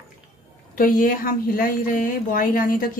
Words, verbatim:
तो ये हम हिला ही रहे हैं, बॉईल आने तक